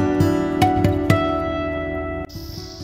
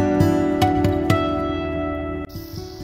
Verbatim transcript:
(no speech)